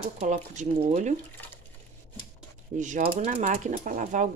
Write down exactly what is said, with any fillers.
Eu coloco de molho e jogo na máquina para lavar o